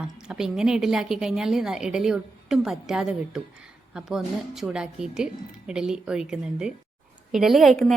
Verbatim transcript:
അപ്പോൾ ഇങ്ങനെ ഇഡലിയാക്കി കഴിഞ്ഞാൽ ഇഡലി ഒട്ടും പറ്റാതെ കിട്ടും. അപ്പോൾ ഒന്ന് ചൂടാക്കിയിട്ട് ഇഡലി ഒഴിക്കുന്നുണ്ട്. ഇഡലി കഴിക്കുന്ന